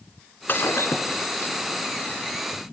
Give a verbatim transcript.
(no speech)